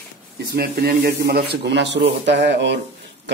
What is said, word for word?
इसमें pinion gear की मदद से घूमना शुरू होता है और